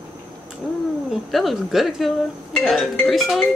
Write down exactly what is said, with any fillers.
Ooh, that looks good, Akila. You got grease on?